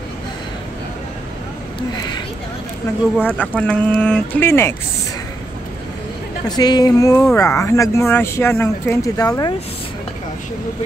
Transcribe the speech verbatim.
Nagbubuhat ako ng Kleenex. Kasi mura. Nagmura siya ng twenty dollars.